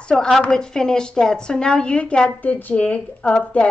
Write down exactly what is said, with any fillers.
So I would finish that. So now you get the jig of that